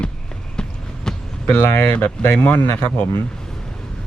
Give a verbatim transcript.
เป็นลายแบบไดมอนด์นะครับผม